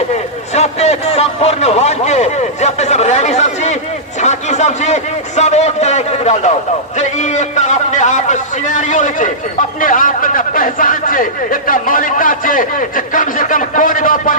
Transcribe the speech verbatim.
प्रत्येक संपूर्ण वार्ड के जितने सब रैली सब छी झांकी सब छी सब एक जगह डाल दो जे ई एकटा अपने आप सिनेरियो छे अपने आप में पहचान छे एकटा मौलिकता छे जे कम से कम कोन